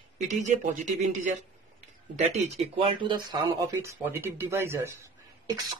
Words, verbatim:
It is a positive integer that is equal to the sum of its positive divisors excluding